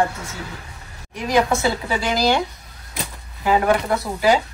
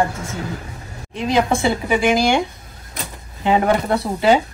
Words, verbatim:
ਤੁਸੀਂ ਇਹ ਵੀ ਆਪਾਂ ਸਿਲਕ ਤੇ ਦੇਣੀ ਹੈ, हैंड वर्क का सूट है।